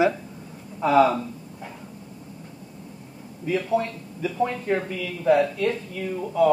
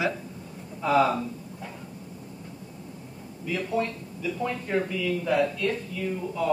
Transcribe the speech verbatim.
Um, the point, the point here being that if you are